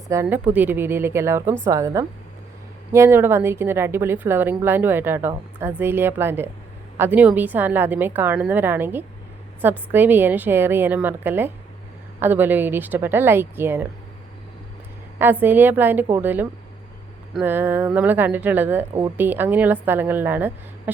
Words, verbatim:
ാൻ്റെ പുതിയൊരു വീഡിയോയിലേക്ക് എല്ലാവർക്കും സ്വാഗതം. ഞാനിവിടെ വന്നിരിക്കുന്ന ഒരു അടിപൊളി ഫ്ലവറിങ് പ്ലാന്റുമായിട്ടാട്ടോ, അസേലിയ പ്ലാന്റ്. അതിനു മുമ്പ് ഈ ചാനൽ ആദ്യമായി കാണുന്നവരാണെങ്കിൽ സബ്സ്ക്രൈബ് ചെയ്യാനും ഷെയർ ചെയ്യാനും മറക്കല്ലേ. അതുപോലെ വീഡിയോ ഇഷ്ടപ്പെട്ടാൽ ലൈക്ക് ചെയ്യാനും. അസേലിയ പ്ലാന്റ് കൂടുതലും നമ്മൾ കണ്ടിട്ടുള്ളത് ഊട്ടി അങ്ങനെയുള്ള സ്ഥലങ്ങളിലാണ്.